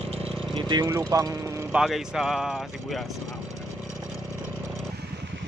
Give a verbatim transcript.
Dito yung lupang bagay sa sibuyas.